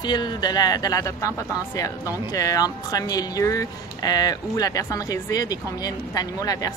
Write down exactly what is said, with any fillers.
fil de la, de l'adoptant potentiel. Donc, euh, en premier lieu, euh, où la personne réside et combien d'animaux la personne